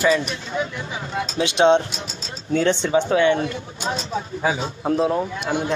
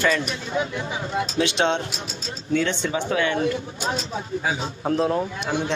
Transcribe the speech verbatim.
friend mister Neeraj Srivastava and हम दोनों